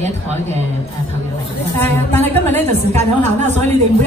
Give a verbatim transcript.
一台嘅誒朋友嚟嘅。誒，但係今日咧就時間有限啦，所以你哋每